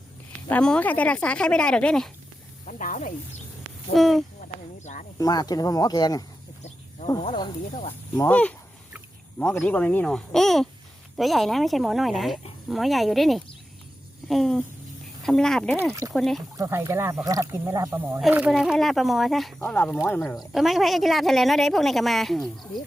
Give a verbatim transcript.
ปลาหมอค่ะจะรักษาใครไม่ได้ดอกด้วยเนี่ยมันดาวหน่อยอืมมากินปลาหมอแกงเนี่ยหมอโดนดีเท่าไหร่หมอหมอก็ดีกว่าไม่มีหนออืมตัวใหญ่นะไม่ใช่หมอน้อยนะหมอใหญ่อยู่ด้วยนี่อืมทำลาบเด้อทุกคนเลยใครจะลาบบอกลาบกินไม่ลาบปลาหมอเออคนไหนใครลาบปลาหมอซะอ๋อลาบปลาหมอมันเลยเออไม่ใครจะลาบแถลงน้อยได้พวกไหนกันมา